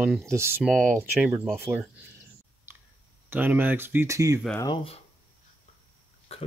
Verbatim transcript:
on this small chambered muffler. Dynamax V T valve.